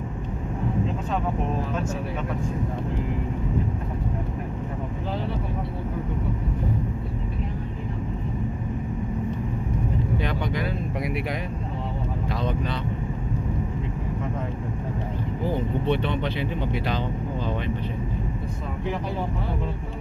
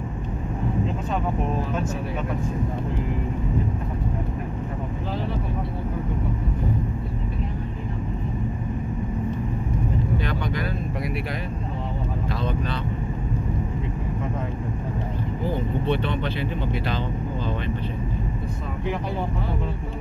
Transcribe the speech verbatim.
Yung kasama ko, pansin na pansin na. Lalo na pag ang overdo ko. Kaya pag ganun, pag hindi kaya, tawag na ako. Oo, gubuto ang pasyente, mabita ako, mawawa yung pasyente. Kaya kailangan ko